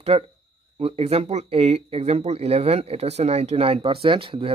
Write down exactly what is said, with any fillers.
after example a example eleven এটা হচ্ছে ninety-nine percent